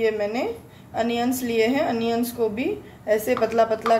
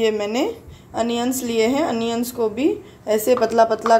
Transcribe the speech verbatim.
ये मैंने अनियंस लिए हैं, अनियंस को भी ऐसे पतला पतला